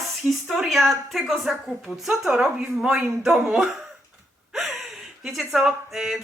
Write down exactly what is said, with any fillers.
Historia tego zakupu. Co to robi w moim domu? Wiecie co?